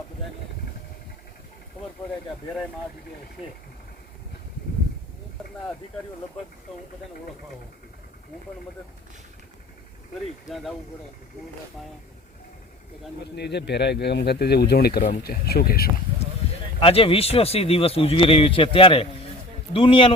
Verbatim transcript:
બધાને ખબર પડે કે આ ભેરાઈમાં આ જગ્યાએ છે. ઉપરના અધિકારીઓ લગભગ તો હું બધાને ઓળખવા હોઉં, હું પણ મદદ કરી જ્યાં જવું પડે ગોળગા પાસે. જે ભેરાઈ ગામ ખાતે જે ઉજવણી કરવાનું છે, શું કહેશો? આજે વિશ્વ સિંહ દિવસ ઉજવી રહ્યું છે ત્યારે દુનિયાનું